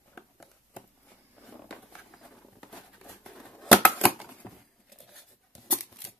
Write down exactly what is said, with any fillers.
(no speech)